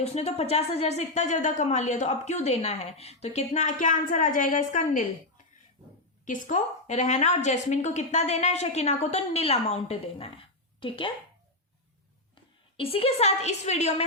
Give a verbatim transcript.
उसने तो पचास हजार से इतना ज़्यादा कमा लिया, तो अब क्यों देना है? तो कितना, क्या आंसर आ जाएगा इसका? नील। किसको? रहना और जैस्मिन को कितना देना है? शकीना को तो नील अमाउंट देना है। ठीक है, इसी के साथ इस वीडियो में